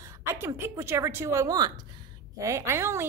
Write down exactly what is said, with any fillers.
I can pick whichever two I want. Okay, I only